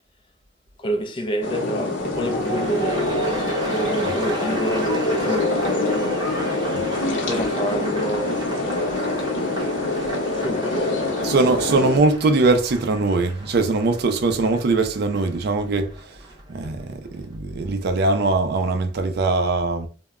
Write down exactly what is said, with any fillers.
Quello che si vede però e poi Sono, sono molto diversi tra noi, cioè sono molto, sono molto diversi da noi, diciamo che eh, l'italiano ha, ha una mentalità